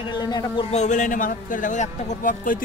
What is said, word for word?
একটা করবো একটা করবো